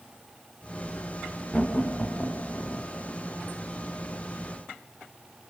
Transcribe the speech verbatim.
(no speech)